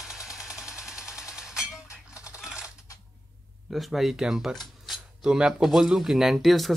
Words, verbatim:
Just भाई camper. तो मैं आपको बोल दूं कि नाइन्टी एफ्स का